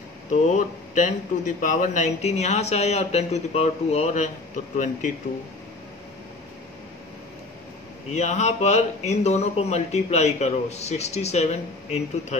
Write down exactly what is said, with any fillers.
तो ten to the power nineteen यहाँ से आया और ten to the power to और है तो ट्वेंटी टू। यहाँ पर इन दोनों को मल्टीप्लाई करो, सिक्सटी सेवन इंटू थर्टी